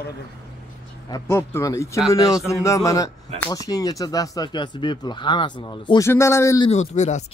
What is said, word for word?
Bo'pti, mana ikki million so'mdan mana Toshkentgacha dastavkasi bepul, hammasini olasiz. O'shandan ham ellik ming o'tib berasiz.